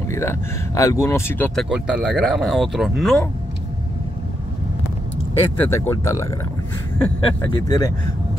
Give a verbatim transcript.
Algunos sitios te cortan la grama, otros no. Este te corta la grama. Aquí tienes